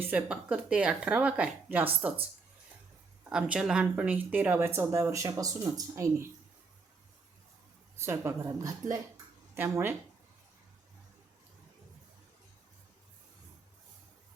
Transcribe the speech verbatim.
स्वयंपाक करते अठरावा काय जास्तच, आमच्या लहानपणी तेराव्या चौदा वर्षापासूनच आईने स्वयंपाकघरात घातलं आहे, त्यामुळे